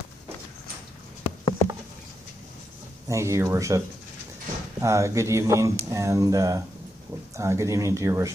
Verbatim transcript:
Thank you, Your Worship. Uh, good evening, and uh, uh, good evening to Your Worship.